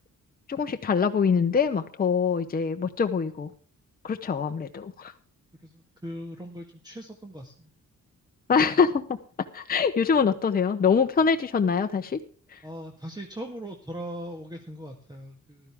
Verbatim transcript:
쪼금씩 달라 보이는데 막 더 이제 멋져 보이고 그렇죠 아무래도. 그래서 그런 거에 좀 취했었던 것 같습니다. 요즘은 어떠세요? 너무 편해지셨나요 다시? 어 다시 처음으로 돌아오게 된 것 같아요. 그